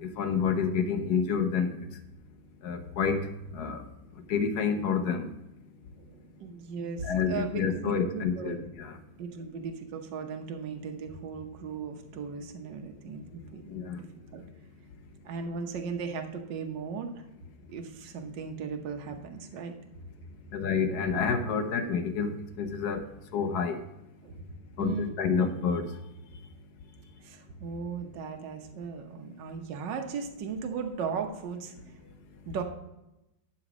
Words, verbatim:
If one bird is getting injured, then it's uh, quite uh, terrifying for them, Yes, as uh, if they are because so it will, expensive. Yeah, it will be difficult for them to maintain the whole crew of tourists and everything. It will be yeah, difficult. And once again, they have to pay more if something terrible happens, right? right. And I have heard that medical expenses are so high for this Mm. kind of birds. Oh, that as well. Uh, yeah, just think about dog foods. Dog